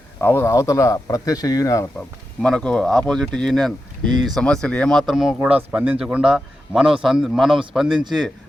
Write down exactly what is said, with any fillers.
అవ అవతల ప్రత్యక్ష యూనియన్ మనకు ఆపోజిట్ యూనియన్ ఈ సమస్యలు ఏమాత్రమూ కూడా స్పందించకుండా మనం మనం స్పందించి